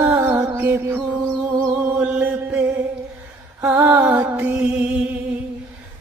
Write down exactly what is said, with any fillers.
के फूल पे आती